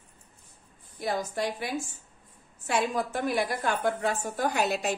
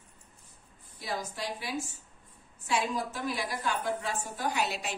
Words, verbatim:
ఇలా వస్తాయి ఫ్రెండ్స్. శారీ మొత్తం ఇలాగా కాపర్ బ్రాసోతో హైలైట్